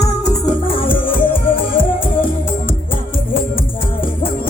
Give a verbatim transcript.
สิมาเองรักคิดเห็นใจคน